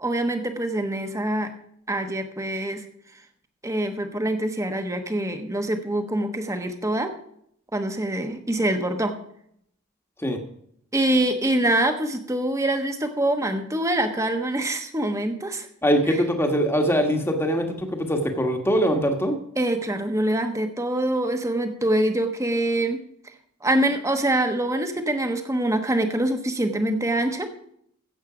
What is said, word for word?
Obviamente, pues en esa ayer, pues eh, fue por la intensidad de la lluvia que no se pudo como que salir toda cuando se y se desbordó. Sí. Y, y nada, pues si tú hubieras visto cómo mantuve la calma en esos momentos. Ahí, ¿qué te tocó hacer? O sea, instantáneamente tú que empezaste a correr todo, levantar todo. Eh, claro, yo levanté todo, eso me tuve yo que, al menos, o sea, lo bueno es que teníamos como una caneca lo suficientemente ancha